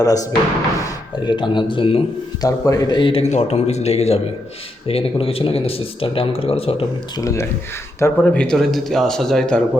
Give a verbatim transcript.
আসবে এটা টানার জন্য। তারপর এটা এইটা কিন্তু অটোমেটিক লেগে যাবে, এখানে কোনো কিছু না, কিন্তু সিস্টেমটা এমন করে করেছে অটোমেটিক চলে যায়। তারপরে ভিতরে যদি আসা যায়, তার উপর